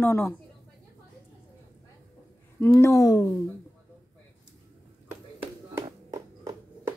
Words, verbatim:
No, no. No.